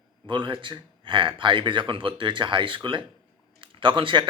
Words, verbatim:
ভুল হচ্ছে, হ্যাঁ ফাইভে যখন ভর্তি হয়েছে হাই স্কুলে, তখন সে একটা